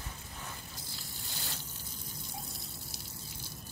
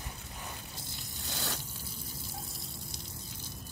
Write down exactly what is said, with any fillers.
(no speech)